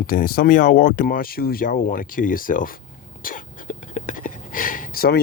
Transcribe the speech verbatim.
Some of y'all walked in my shoes, y'all would want to kill yourself. Some of